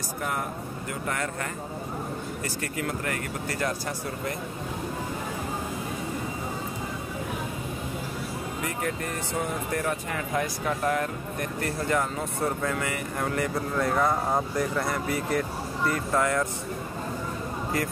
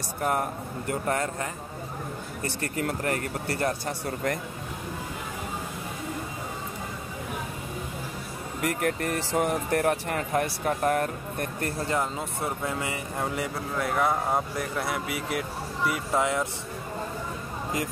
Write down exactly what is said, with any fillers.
इसका जो टायर है इसकी कीमत रहेगी बत्तीस हज़ार छः सौ रुपये। बी के टी सौ तेरह छः अट्ठाईस का टायर तैंतीस हज़ार नौ सौ रुपये में अवेलेबल रहेगा। आप देख रहे हैं बी के टी टायर्स